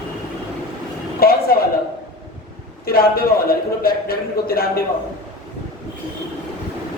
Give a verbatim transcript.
कौन सा वाला? तिरानवेवा वाला, लिखो ब्रैकेट को तिरानवेवा।